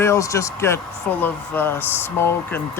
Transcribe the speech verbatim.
Rails just get full of uh, smoke and